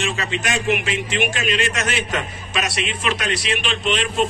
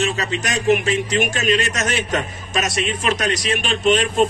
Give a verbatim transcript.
Capital con veintiuna camionetas de estas para seguir fortaleciendo el poder popular.